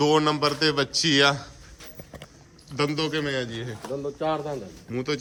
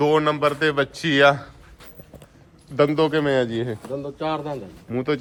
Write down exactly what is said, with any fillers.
ਦੋ ਨੰਬਰ ਤੇ ਬੱਚੀ ਆ। ਦੰਦੋ ਕਿਵੇਂ ਆ ਜੀ ਇਹ? ਦੰਦੋ ਚਾਰ ਦੰਦ, ਮੂੰਹ ਤੋਂ